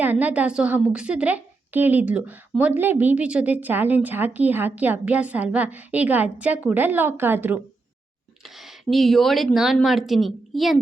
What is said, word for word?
ಅನ್ನದಾಸೋಹ ಮುಗಿಸಿದ್ರೆ ಕೇಳಿದ್ಲು. ಮೊದಲೇ ಬೀಬಿ ಜೊತೆ ಚಾಲೆಂಜ್ ಹಾಕಿ ಹಾಕಿ ಅಭ್ಯಾಸ ಅಲ್ವಾ, ಈಗ ಅಜ್ಜ ಕೂಡ ಲಾಕ್ ಆದರು. ನೀವು ಹೇಳಿದ್ ನಾನು ಮಾಡ್ತೀನಿ ಎಂದ.